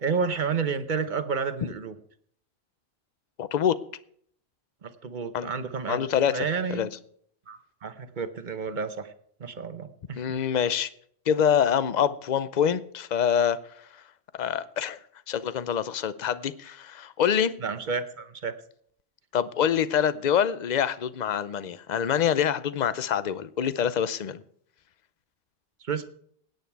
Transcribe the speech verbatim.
ايه هو الحيوان اللي يمتلك اكبر عدد من القلوب؟ اخطبوط. اخطبوط عنده كام عنده قلب؟ ثلاثة يعني ثلاثة احمد كده بتبقى بقول ده صح ما شاء الله. ماشي كده ام اب واحد بوينت. ف آه، شكلك انت اللي هتخسر التحدي. قول لي لا مش هيحصل مش هيحصل. طب قول لي ثلاث دول ليها حدود مع المانيا. المانيا ليها حدود مع تسع دول، قول لي ثلاثة بس منهم. سويسرا.